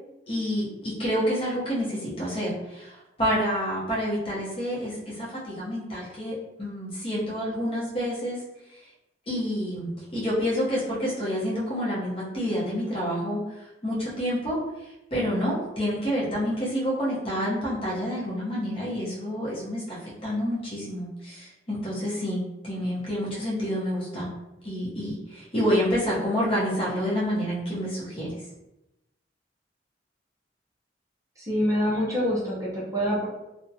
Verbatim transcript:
y, y creo que es algo que necesito hacer para, para evitar ese, es- esa fatiga mental que mm, siento algunas veces y, y yo pienso que es porque estoy haciendo como la misma actividad de mi trabajo mucho tiempo, pero no, tiene que ver también que sigo conectada en pantalla de alguna manera y eso, eso me está afectando muchísimo. Entonces sí, tiene, tiene mucho sentido, me gusta. Y, y, y voy a empezar como a organizarlo de la manera en que me sugieres. Sí, me da mucho gusto que te pueda